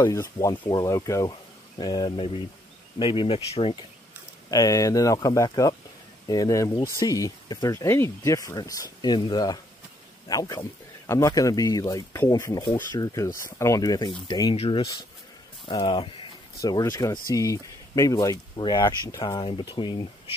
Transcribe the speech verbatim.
just one Four Loko and maybe maybe mixed drink. And then I'll come back up and then we'll see if there's any difference in the outcome. I'm not going to be like pulling from the holster because I don't want to do anything dangerous. Uh, so we're just going to see maybe like reaction time between